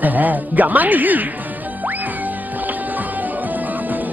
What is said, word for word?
ガマに